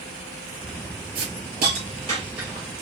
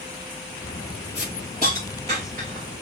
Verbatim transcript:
(no speech)